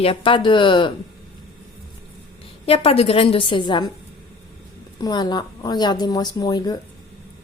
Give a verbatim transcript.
Il n'y a pas de... Il n'y a pas de graines de sésame. Voilà, regardez-moi ce moelleux.